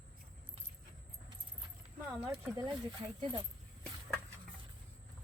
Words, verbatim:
মা আমার খিদে লাগছে, খাইতে দাও।